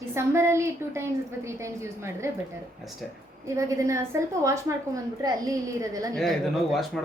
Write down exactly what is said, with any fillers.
ಈ ಸಮ್ಮರಲ್ಲಿ two times ಅಥವಾ three times use ಮಾಡಿದ್ರೆ ಬೆಟರ್ ಅಷ್ಟೇ. ಇವಾಗ ಇದನ್ನ ಸ್ವಲ್ಪ ವಾಶ್ ಮಾಡ್ಕೊಂಡ್ ಬಂದ್ಬಿಟ್ರೆ ಅಲ್ಲಿ ಇಲ್ಲಿ ಇರೋದೆಲ್ಲ ಇದನ್ನ ವಾಶ್